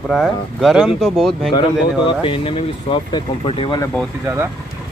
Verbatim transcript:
गरम तो बहुत भयंकर देने वाला है, पहनने में भी सॉफ्ट है, कंफर्टेबल है बहुत ही ज्यादा।